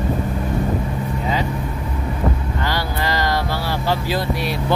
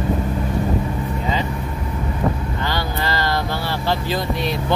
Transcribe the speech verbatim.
Yan ang uh, mga kamyon ni